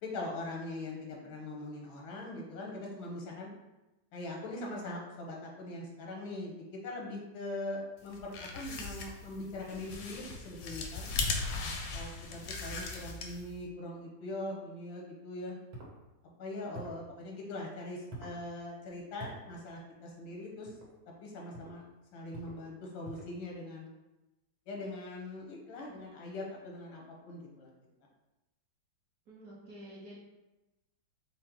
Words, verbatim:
Tapi kalau orangnya yang tidak pernah ngomongin orang gitu kan, kita cuma misalkan kayak aku nih sama sa sobat aku nih yang sekarang nih, kita lebih ke memper apa, mem membicarakan diri sendiri sebetulnya kan. Kalau kita tuh kayaknya kurang ini, kurang itu ya, ini ya, gitu ya. Apa ya, eee, pokoknya gitulah cari s eee, cerita masalah kita sendiri terus tapi sama-sama saling membantu solusinya dengan ya dengan itulah, dengan ayat atau dengan apapun gitulah kita. Mmm, oke. Jad